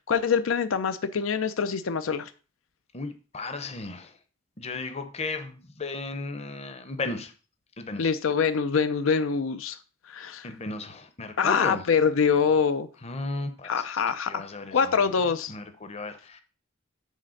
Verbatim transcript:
¿Cuál es el planeta más pequeño de nuestro sistema solar? Uy, parce. Yo digo que Ven- Venus. Es Venus. Listo, Venus, Venus, Venus. Soy penoso. Ah, Mercurio. perdió. No, parce, ¿qué, qué va a Ajaja. saber ese cuatro man? dos. Mercurio, a ver.